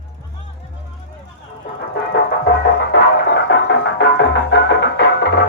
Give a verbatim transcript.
(no speech)